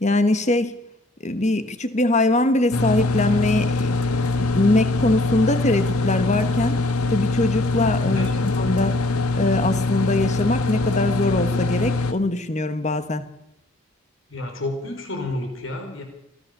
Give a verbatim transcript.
Yani şey bir küçük bir hayvan bile sahiplenmek konusunda tereddütler varken tabii çocukla e, şu anda e, aslında yaşamak ne kadar zor olsa gerek onu düşünüyorum bazen. Ya çok büyük sorumluluk ya.